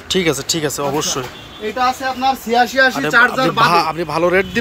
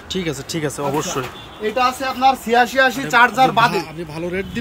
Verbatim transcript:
ঠিক আছে ঠিক আছে অবশ্যই। এটা আছে আপনার ছিয়াশি আশি চার্জার। আপনি ভালো রেট